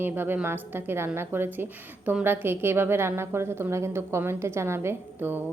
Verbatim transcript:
এইভাবে মাছটাকে রান্না করেছি। তোমরা কে কে এভাবে রান্না করেছো তোমরা কিন্তু কমেন্টে জানাবে। তো